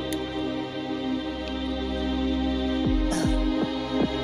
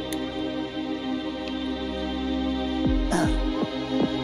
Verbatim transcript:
Uh.